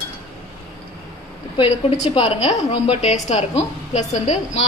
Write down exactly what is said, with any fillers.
இப்போ இதை குடிச்சு பாருங்கள், ரொம்ப டேஸ்ட்டாக இருக்கும். ப்ளஸ் வந்து